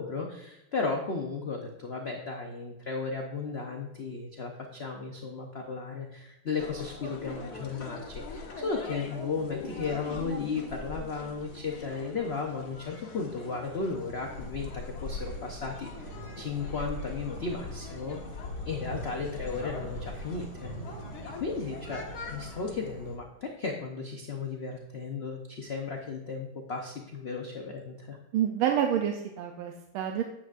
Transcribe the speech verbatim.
Però comunque ho detto: "Vabbè dai, in tre ore abbondanti ce la facciamo insomma a parlare delle cose su cui dobbiamo aggiornarci". Solo che, boh, metti che eravamo lì, parlavamo, eccetera, ridevamo, ad un certo punto guardo l'ora, convinta che fossero passati cinquanta minuti massimo, in realtà le tre ore erano già finite. Quindi, cioè, mi stavo chiedendo: ma perché quando ci stiamo divertendo ci sembra che il tempo passi più velocemente? Mh, bella curiosità questa. De